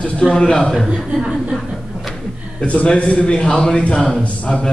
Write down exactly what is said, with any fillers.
Just throwing it out there. It's amazing to me how many times I've been